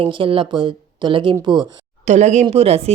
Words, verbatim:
పెన్షన్ల తొలగింపు తొలగింపు రసీదు